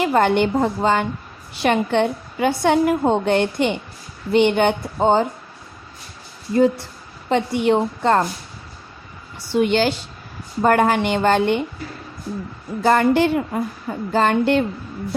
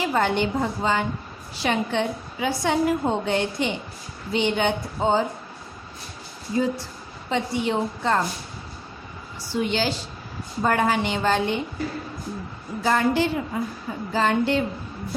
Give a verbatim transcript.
वाले भगवान शंकर प्रसन्न हो गए थे। वे रथ और युद्धपतियों का सुयश बढ़ाने वाले गांडीव गांडीव